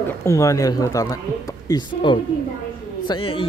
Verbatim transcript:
Keunggah ni rasa tak nak is out. Saya